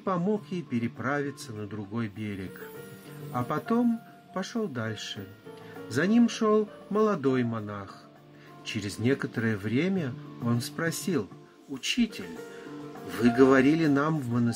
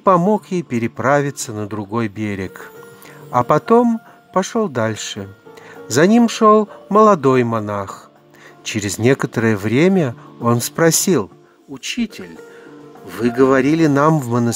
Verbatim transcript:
помог ей переправиться на другой берег. А потом пошел дальше. За ним шел молодой монах. Через некоторое время он спросил: «Учитель, вы говорили нам в монастыре,